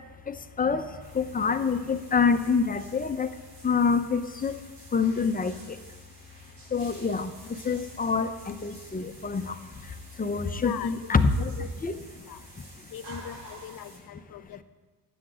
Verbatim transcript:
It's us who can't make it uh, in that way that uh, it's going to like it. So yeah, this is all I can say for now. So should Yeah, we end this actually? yeah. Maybe the healthy lifestyle project